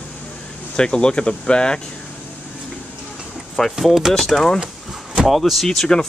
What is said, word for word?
Take a look at the back. If I fold this down, all the seats are going to